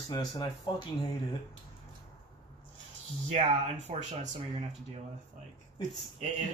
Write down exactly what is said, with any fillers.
and I fucking hate it. Yeah, unfortunately, it's something you're gonna have to deal with. Like, it's it. it